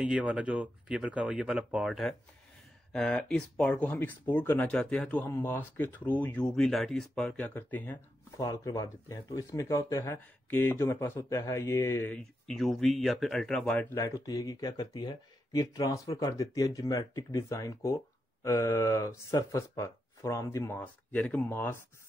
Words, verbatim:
ये वाला जो फीवर का ये वाला पार्ट है, इस पार्ट को हम एक्सपोर्ट करना चाहते हैं तो हम मास्क के थ्रू यूवी लाइट इस पर क्या करते हैं, फॉल करवा देते हैं। तो इसमें क्या होता है कि जो मेरे पास होता है ये यूवी या फिर अल्ट्रा वायलेट लाइट होती है कि क्या करती है, ये ट्रांसफर कर देती है ज्योमेट्रिक डिजाइन को सरफेस पर फ्रॉम द मास्क, यानी कि मास्क